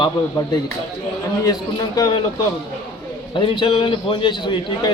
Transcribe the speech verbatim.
పాప బర్త్డే ఇట్లా అన్నీ చేసుకున్నాక వీళ్ళు ఒక పది నిమిషాలలో ఫోన్ చేసి టీకా